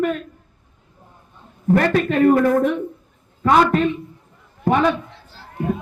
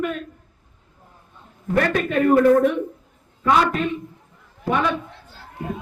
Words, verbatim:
வேட்டைக்கருவிகளோடு காட்டில் பல